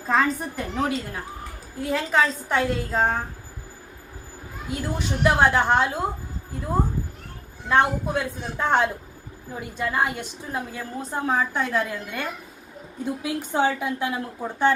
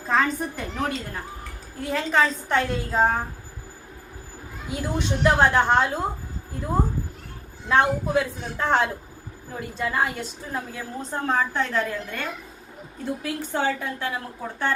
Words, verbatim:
ಕಾಣಿಸುತ್ತೆ ನೋಡಿ. ಇದನ್ನ ಇದು ಹೆಂಗೆ ಕಾಣಿಸ್ತಾ ಇದೆ ಈಗ? ಇದು ಶುದ್ಧವಾದ ಹಾಲು, ಇದು ನಾವು ಉಪ್ಪು ಬೆರೆಸಿದಂಥ ಹಾಲು. ನೋಡಿ ಜನ ಎಷ್ಟು ನಮಗೆ ಮೋಸ ಮಾಡ್ತಾ ಇದ್ದಾರೆ ಅಂದರೆ, ಇದು ಪಿಂಕ್ ಸಾಲ್ಟ್ ಅಂತ ನಮಗೆ ಕೊಡ್ತಾರೆ.